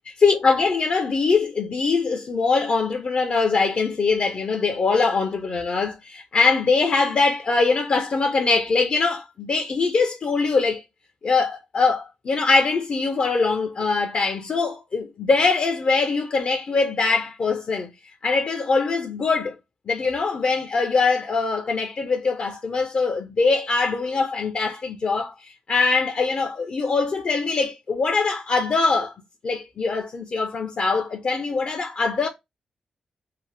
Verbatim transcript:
See, again, you know, these these small entrepreneurs, I can say that, you know, they all are entrepreneurs, and they have that, uh, you know, customer connect. Like, you know, they he just told you, like, uh, uh, you know, I didn't see you for a long uh, time. So uh, there is where you connect with that person, and it is always good that, you know, when uh, you are uh, connected with your customers, so they are doing a fantastic job. And uh, you know, you also tell me, like, what are the other, like, you are, since you're from south, uh, tell me what are the other